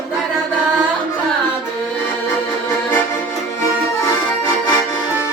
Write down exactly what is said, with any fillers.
(no speech)